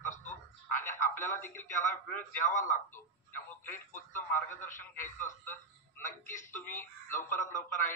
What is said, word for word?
असतो आणि आपल्याला देखील त्याला वेळ द्यावा लागतो. त्यामुळे ब्रेन कोचचं मार्गदर्शन घ्यायचं असतं. नक्कीच तुम्ही लवकरात लवकर